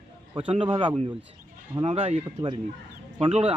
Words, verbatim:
প্রচণ্ডভাবে আগুন জ্বলছে, এখন আমরা ইয়ে করতে পারিনি, কন্ট্রোল